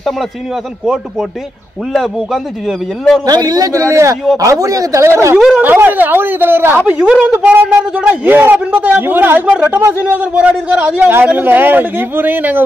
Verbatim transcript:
சட்டமல Srinivasan code போட்டு உள்ள உட்கார்ந்து எல்லாரும் இல்ல இல்ல அவரு எங்க தலைவர் அவரு அவரு எங்க தலைவர் அப்ப இவர் வந்து போராடினார்னு சொல்றா ஈரா பின்பத்த இவரு அதுக்கு ரெட்டமல சீனிவாசன் போராடி இருக்காரு அதியா இவரே நாங்க